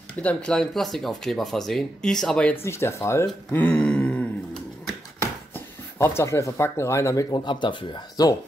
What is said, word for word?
mit einem kleinen Plastikaufkleber versehen. Ist aber jetzt nicht der Fall. Hm. Hauptsache schnell verpacken, rein damit und ab dafür. So,